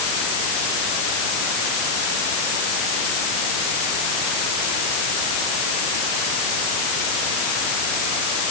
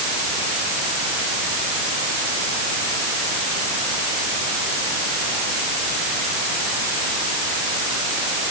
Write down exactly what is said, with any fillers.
(no speech)